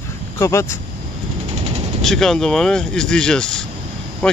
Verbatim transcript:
Kapat. Çıkan dumanı izleyeceğiz.